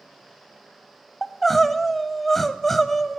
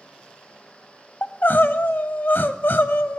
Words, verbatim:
(no speech)